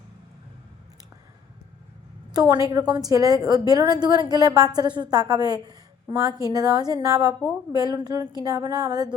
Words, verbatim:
তো অনেক রকম ছেলে, ওই বেলুনের দোকানে গেলে বাচ্চারা শুধু তাকাবে, মা কিনে দেওয়া হয়েছে, না বাপু বেলুন টেলুন কিনা হবে না, আমাদের